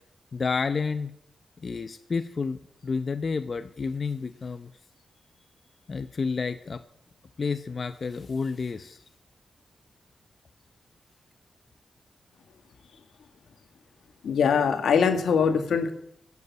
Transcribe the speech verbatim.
The island is peaceful during the day, but evening becomes I feel like a, a place marked as old days. Yeah, islands have a different